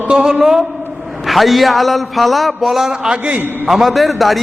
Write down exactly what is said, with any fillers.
তো হলো হাইয়া আলাল ফালা বলার আগেই আমাদের দাঁড়িয়ে